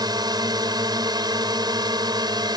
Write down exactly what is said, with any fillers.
(no speech)